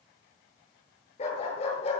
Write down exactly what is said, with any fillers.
(no speech)